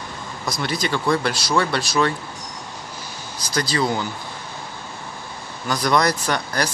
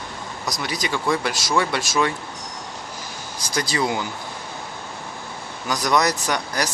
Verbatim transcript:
Посмотрите, какой большой-большой стадион. Называется